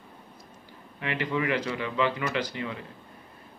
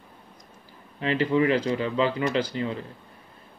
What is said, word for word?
Ninety four ही touch हो रहा है, बाकी नो टच नहीं हो रहे।